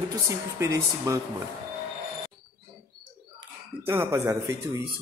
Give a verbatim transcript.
Muito simples perder esse banco, mano. Então, rapaziada, feito isso,